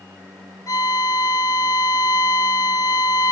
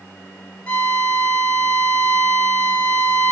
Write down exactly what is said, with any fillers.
(no speech)